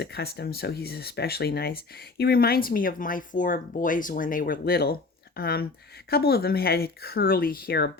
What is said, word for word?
the custom, so he's especially nice. He reminds me of my four boys when they were little. Um, a couple of them had curly hair,